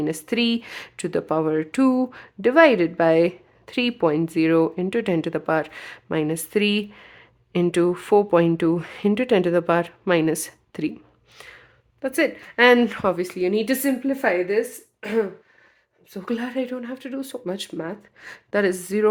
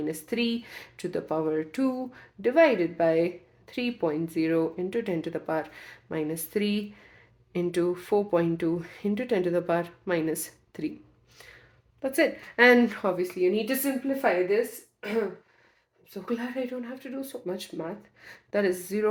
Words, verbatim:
minus three to the power two divided by three point zero into ten to the power minus three into four point two into ten to the power minus three. That's it. And obviously you need to simplify this. I'm so glad I don't have to do so much math. That is zero